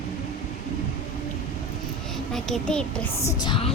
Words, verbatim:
నాకైతే ఈ డ్రెస్ చాలా